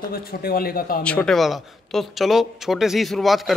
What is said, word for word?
तो छोटे वाले का काम है। छोटे वाला, तो चलो छोटे से ही शुरुआत कर